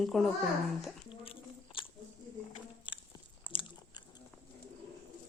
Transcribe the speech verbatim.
ಅನ್ಕೊಂಡು ಹೋಗೋಣ ಅಂತ.